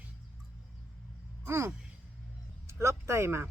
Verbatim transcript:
Mm. Lopta ima.